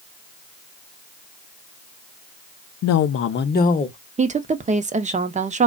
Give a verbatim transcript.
No, Mama, no. He took the place of Jean Valjean.